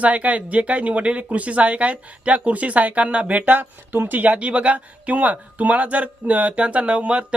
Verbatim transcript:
सहाय्यक आहेत, जे काही निवडलेले कृषी सहाय्यक आहेत त्या कृषी सहाय्यकांना भेटा, तुमची यादी बघा, किंवा तुम्हाला जर त्यांचा नंबर